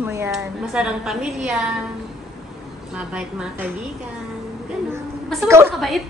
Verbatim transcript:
mo yan. Masarang pamilya, mabait mga kaibigan, gano'n. Basta ikaw, makabait.